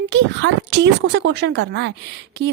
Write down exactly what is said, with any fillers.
कि हर चीज़ को उसे क्वेश्चन करना है कि